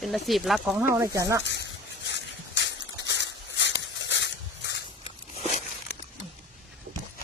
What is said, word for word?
เป็นอาชีพหลักของเฮาเลยจ้ะเนาะ